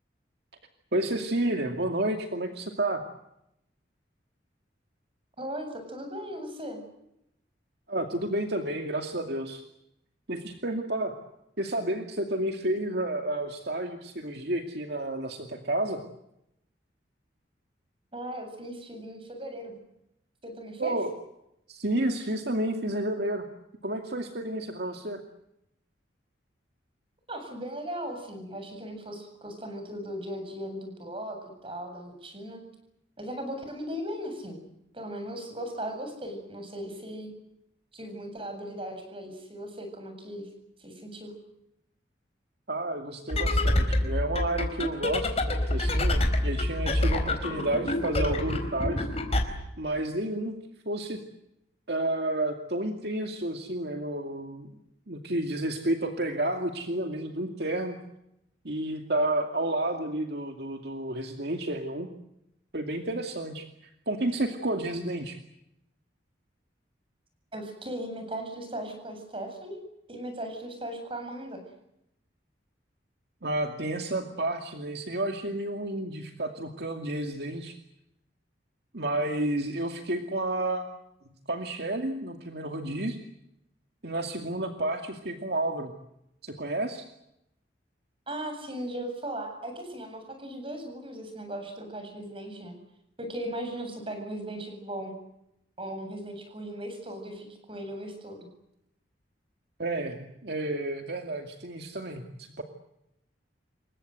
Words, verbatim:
Oi, Cecília, boa noite, como é que você está? Oi, tá tudo bem, e você? Ah, tudo bem também, graças a Deus. Deixa eu te perguntar, fiquei sabendo que você também fez a- a- o estágio de cirurgia aqui na, na Santa Casa? Ah, eu fiz, fiz em fevereiro. Você também fez? Pô, fiz, fiz também, fiz em janeiro. E como é que foi a experiência para você? Ah, foi bem legal, assim. Achei que eu nem fosse gostar muito do dia a dia do bloco e tal, da rotina. Mas acabou que eu me dei bem, assim. Pelo menos gostar, eu gostei. Não sei se tive muita habilidade pra isso. E você, como é que se sentiu? Ah, eu gostei bastante. É uma área que eu gosto muito, assim, já tinha tido a oportunidade de fazer alguns estágios, mas nenhum que fosse ah, tão intenso assim, né, no, no que diz respeito a pegar a rotina mesmo do interno e estar ao lado ali do, do, do residente R um, foi bem interessante. Com quem que você ficou de residente? Eu fiquei metade do estágio com a Stephanie e metade do estágio com a Amanda. Ah, tem essa parte, né? Isso aí eu achei meio ruim de ficar trocando de residente, mas eu fiquei com a, com a Michelle no primeiro rodízio e na segunda parte eu fiquei com o Álvaro. Você conhece? Ah, sim, já ouvi falar. É que assim, é uma faca de dois gumes esse negócio de trocar de residente, né? Porque imagina você pega um residente bom ou um residente ruim o mês todo e fique com ele o mês todo. É, é verdade, tem isso também.